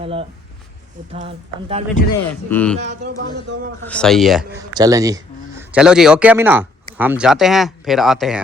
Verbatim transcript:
अंदर बैठ रहे हैं। सही है, चलें जी, चलो जी, ओके अमीना, हम जाते हैं फिर आते हैं।